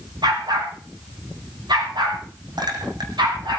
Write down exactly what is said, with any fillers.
(no speech)